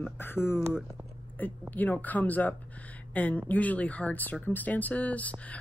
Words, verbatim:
who, you know, comes up in usually hard circumstances,